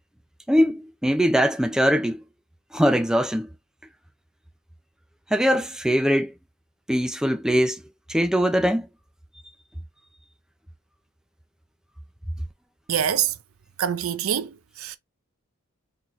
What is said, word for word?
I mean, maybe that's maturity or exhaustion. Have your favorite peaceful place changed over the time? Yes, completely.